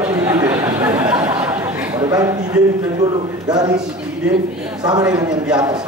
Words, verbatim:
Kan ide dan dulu dari ide sama dengan yang di atas.